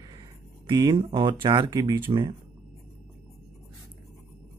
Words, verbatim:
तीन और चार के बीच में